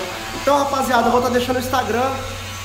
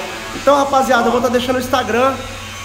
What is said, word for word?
Então, rapaziada, eu vou estar deixando o Instagram